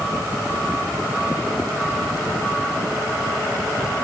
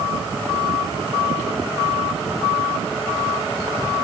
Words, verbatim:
(no speech)